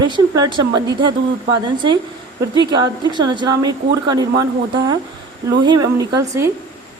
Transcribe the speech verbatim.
Radiation flood संबंधित है। दूध उत्पादन से पृथ्वी की आंतरिक संरचना में कोर का निर्माण होता है लोहे एवं निकल से।